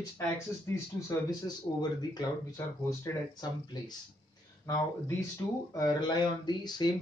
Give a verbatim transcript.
which access these two services over the cloud, which are hosted at some place. Now these two uh, rely on the same